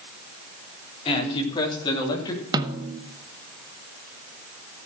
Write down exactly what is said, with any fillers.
And he pressed an electric